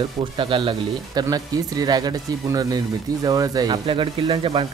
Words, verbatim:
Post टाकायला लागले तर नक्की श्री रायगडाची पुनर्निर्मिती जवळच आहे. आपल्या गड किल्ल्यांच्या बांधकाम